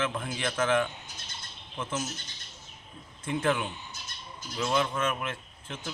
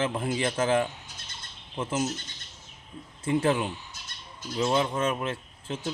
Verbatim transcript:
ভাঙ্গিয়া তারা প্রথম তিনটা রুম ব্যবহার করার পরে চতুর্থ